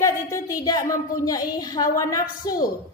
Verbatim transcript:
tidak mempunyai hawa nafsu.